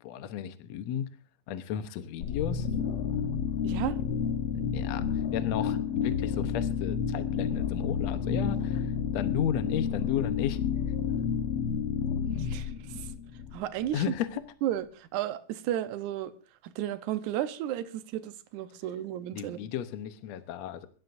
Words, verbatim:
boah, lass mich nicht lügen, an die fünfzig Videos. Ja? Ja, wir hatten auch wirklich so feste Zeitpläne zum Hochladen. So, ja, dann du, dann ich, dann du, dann ich. Aber eigentlich cool. Aber ist der, also, habt ihr den Account gelöscht oder existiert das noch so irgendwo im Die Internet? Videos sind nicht mehr da. Also,